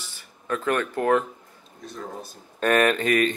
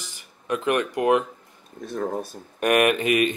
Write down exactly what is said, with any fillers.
acrylic pour. These are awesome. And he